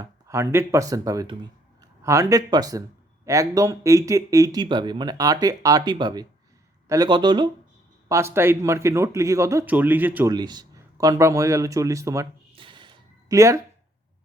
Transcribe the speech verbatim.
Hundred percent পাবে তুমি, hundred percent একদম এইটে এইটি পাবে, মানে আটে আটই পাবে। তাহলে কত হলো? পাঁচটা এইট মার্কে নোট লিখে কত? চল্লিশে চল্লিশ, কনফার্ম হয়ে গেল চল্লিশ তোমার। ক্লিয়ার?